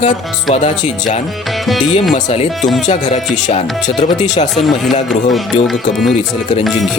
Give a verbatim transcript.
स्वादाची जान DM मसाले तुमच्या घराची शान. छत्रपती शासन महिला गृह उद्योग कबनूर इचलकरंजी.